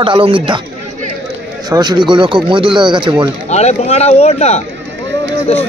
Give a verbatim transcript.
আলমগীর দা সরাসরি গোলরক্ষক মহিদুল দার কাছে বল। আরে তোমারা ওটা